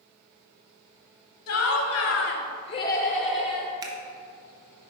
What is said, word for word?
(no speech)